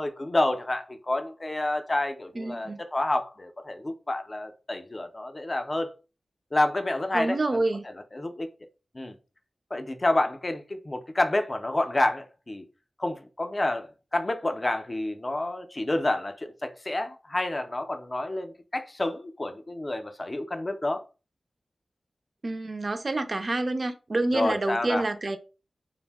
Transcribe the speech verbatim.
hơi cứng đầu chẳng hạn, thì có những cái, a, chai, kiểu như Ừm, là, ừm. chất hóa học để có thể giúp bạn là tẩy rửa nó dễ dàng hơn. Là một cái mẹo rất hay Đúng đấy, và có rồi. thể là sẽ giúp ích đấy. Ừm. Vậy thì theo bạn cái cái một cái căn bếp mà nó gọn gàng ấy, thì không có nghĩa là căn bếp gọn gàng thì nó chỉ đơn giản là chuyện sạch sẽ, hay là nó còn nói lên cái cách sống của những cái người mà sở hữu căn bếp đó? Ừm, nó sẽ là cả hai luôn nha. Đương nhiên là Rồi, đầu sao tiên nào? là cái